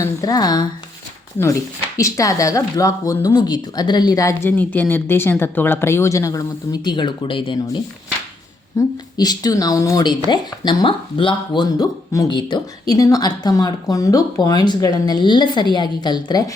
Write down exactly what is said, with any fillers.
ನಂತರ ನೋಡಿ ಇಷ್ಟಾದಾಗ ಬ್ಲಾಕ್ ಒಂದು ಮುಗೀತು. ಅದರಲ್ಲಿ ರಾಜ್ಯ ನೀತಿಯ ನಿರ್ದೇಶನ ತತ್ವಗಳ ಪ್ರಯೋಜನಗಳು ಮತ್ತು ಮಿತಿಗಳು ಕೂಡ ಇದೆ ನೋಡಿ. ಇಷ್ಟು ನಾವು ನೋಡಿದರೆ ನಮ್ಮ ಬ್ಲಾಕ್ ಒಂದು ಮುಗೀತು. ಇದನ್ನು ಅರ್ಥ ಮಾಡಿಕೊಂಡು ಪಾಯಿಂಟ್ಸ್ಗಳನ್ನೆಲ್ಲ ಸರಿಯಾಗಿ ಕಲಿತ್ರೆ